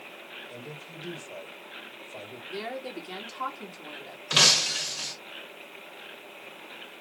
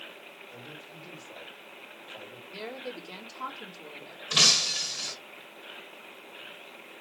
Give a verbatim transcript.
There they began talking to one another.